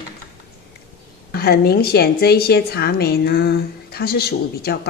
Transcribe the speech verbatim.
很明显，这一些茶梅呢，它是属于比较高